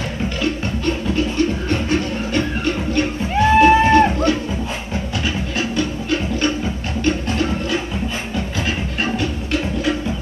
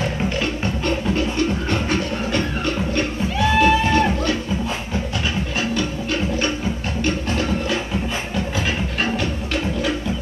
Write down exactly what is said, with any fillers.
(no speech)